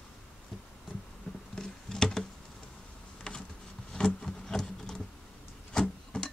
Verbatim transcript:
(no speech)